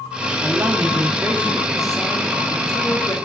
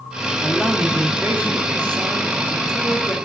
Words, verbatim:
Allow me to invite you to the sound of the